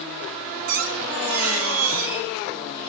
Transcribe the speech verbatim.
(no speech)